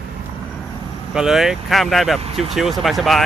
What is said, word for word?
ก็เลยข้ามได้แบบชิวๆสบายๆ